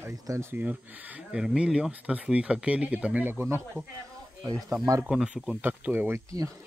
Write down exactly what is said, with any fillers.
Ahí está el señor Hermilio, está su hija Kelly, que también la conozco. Ahí está Marco, nuestro contacto de Guaitía.